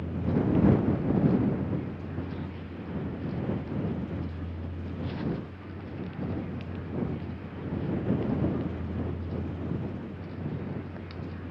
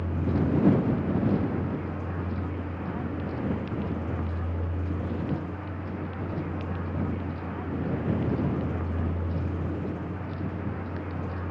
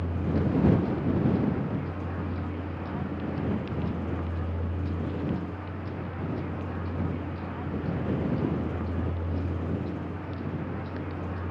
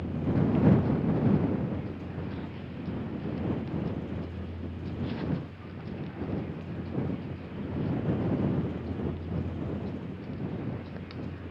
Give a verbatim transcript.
(no speech)